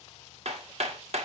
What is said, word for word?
(no speech)